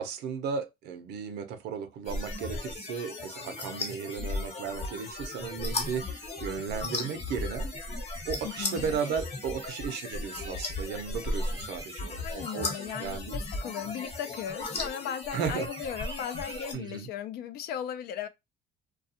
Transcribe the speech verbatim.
Aslında, eee, bir metafor da kullanmak gerekirse, mesela akan bir nehirden örnek vermek gerekirse sen o nehri yönlendirmek yerine o akışla beraber o akışa eşlik ediyorsun aslında. Yanında duruyorsun sadece. O o Hımm, yani yani destek oluyorum. Birlikte akıyoruz. Sonra bazen ayrılıyorum, bazen geri Hı hı. birleşiyorum gibi bir şey olabilir. Evet.